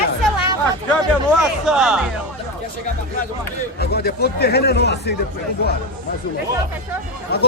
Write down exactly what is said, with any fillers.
A câmbio é nossa! Quer chegar pra trás uma vez? Agora depois o terreno é nosso, assim, depois. Vambora. Mais uma. Fechou? Fechou?